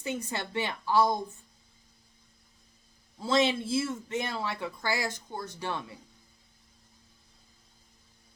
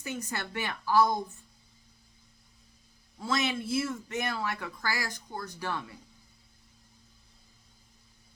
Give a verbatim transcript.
things have been off when you've been like a crash course dummy.